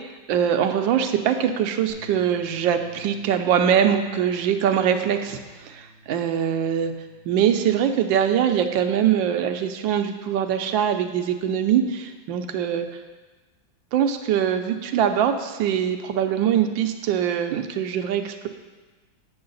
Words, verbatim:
Heu, en revanche, c'est pas quelque chose que j'applique à moi-même ou que j'ai comme réflexe. Heu, mais c'est vrai que derrière, il y a quand même, heu, la gestion du pouvoir d'achat avec des économies. Donc, heu, je pense que vu que tu l'abordes, c'est probablement une piste, heu, que je devrais explorer.